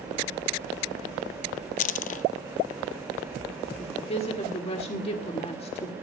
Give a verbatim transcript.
Basically, the Russian diplomats took